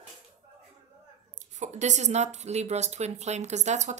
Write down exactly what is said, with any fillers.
For, this is not Libra's twin flame, because that's what